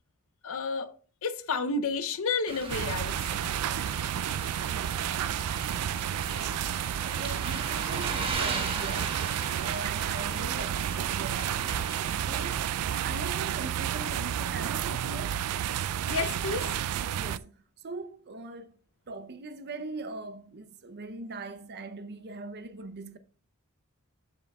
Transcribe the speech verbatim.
uh, is foundational in a way, I would say. Yes, beautifully said, Dia. You know, and I do agree with your views. I just want to conclude on something as a uh, Yes, please. yes. So, uh, topic is very uh, is very nice, and we have very good discussion.